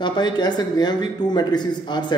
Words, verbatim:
ਤਾਂ ਆਪਾਂ ਇਹ ਕਹਿ ਸਕਦੇ ਹਾਂ ਵੀ ਟੂ ਮੈਟ੍ਰਿਸਿਸ ਆਰ